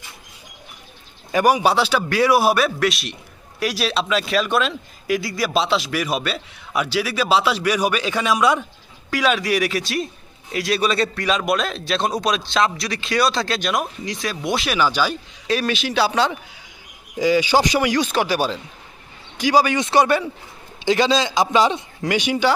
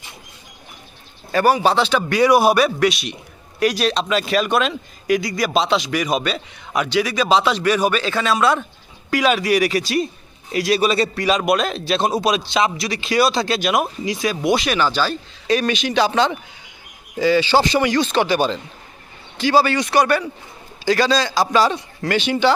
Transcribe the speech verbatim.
এবং বাতাসটা বেরও হবে বেশি। এই যে আপনারা খেয়াল করেন, এদিক দিয়ে বাতাস বের হবে, আর যেদিক দিয়ে বাতাস বের হবে এখানে আমরা পিলার দিয়ে রেখেছি। এই যে এগুলোকে পিলার বলে, যখন উপরে চাপ যদি খেয়েও থাকে যেন নিচে বসে না যায়। এই মেশিনটা আপনার সবসময় ইউজ করতে পারেন। কিভাবে ইউজ করবেন, এখানে আপনার মেশিনটা